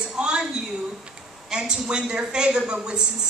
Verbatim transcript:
on you and to win their favor, but with sincerity.